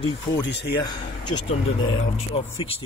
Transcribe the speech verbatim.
D forty's here, just under there. I've, I've fixed it.